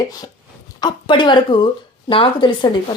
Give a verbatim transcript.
అప్పటి వరకు నాకు తెలుసండి